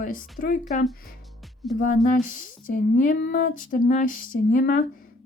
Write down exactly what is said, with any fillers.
To jest trójka. dwanaście nie ma, czternaście nie ma.